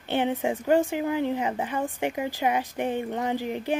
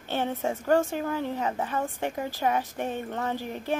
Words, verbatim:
And it says grocery run. You have the house sticker, trash day, laundry again.